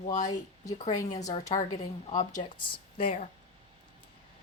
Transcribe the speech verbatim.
why Ukrainians are targeting objects there.